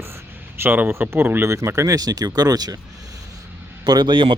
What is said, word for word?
шарових опор, рульових наконечників. Коротше, передаємо